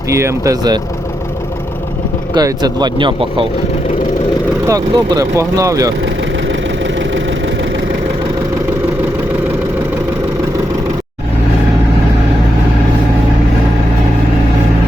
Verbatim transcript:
і ем те зет. Кається, два дня пахав. Так, добре, погнав я.